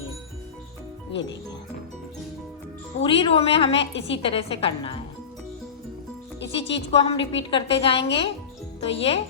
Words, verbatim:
ये देखिए पूरी रो में हमें इसी तरह से करना है। इसी चीज़ को हम रिपीट करते जाएंगे तो ये